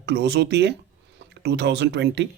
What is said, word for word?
close होती है two thousand twenty